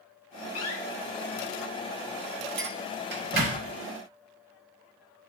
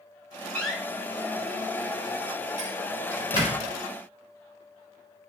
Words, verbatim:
(no speech)